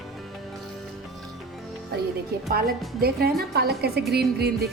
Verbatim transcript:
और ये देखिए पालक, देख रहे हैं ना पालक कैसे ग्रीन ग्रीन दिख